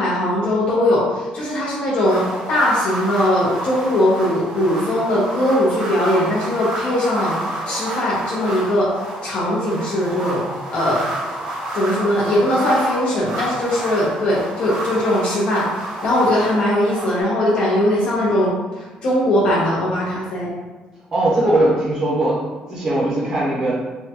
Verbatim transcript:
海、杭州都有，就是它是那种大型的中国古古风的歌舞剧表演，但是又配上吃饭这么一个场景式的这种呃，怎么说呢，也不能算 fusion， 但是就是对，就就这种吃饭，然后我觉得还蛮有意思的，然后我就感觉有点像那种中国版的 omakase。哦，这个我有听说过，之前我就是看那个